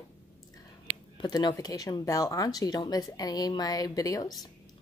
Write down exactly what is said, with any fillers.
Put the notification bell on so you don't miss any of my videos.